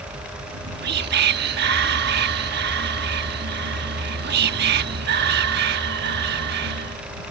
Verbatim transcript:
Remember. Remember.